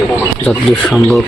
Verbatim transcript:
যতদূর সম্ভব